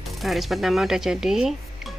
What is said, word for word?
Baris pertama udah jadi,